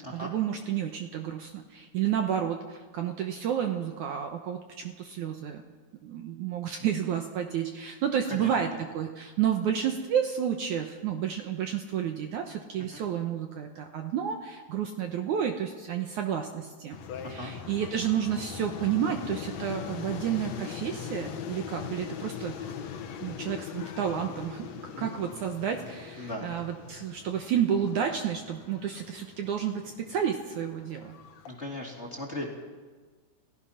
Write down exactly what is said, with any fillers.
а другому, может, и не очень-то грустно. Или наоборот, кому-то веселая музыка, а у кого-то почему-то слезы могут из глаз потечь. Ну, то есть Конечно. Бывает такое. Но в большинстве случаев, ну, больш, большинство людей, да, все-таки веселая музыка — это одно, грустное — другое, то есть они согласны с тем. Ага. И это же нужно все понимать, то есть это как бы отдельная профессия или как? Или это просто ну, человек с талантом? Как вот создать, да. а, вот, чтобы фильм был удачный, чтобы, ну, то есть это все-таки должен быть специалист своего дела. Ну, конечно. Вот смотри,